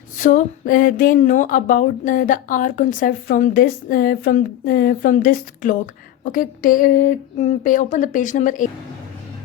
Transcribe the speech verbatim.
So uh, they know about uh, the hour concept from this uh, from uh, from this clock. Okay, T- uh, open the page number eight.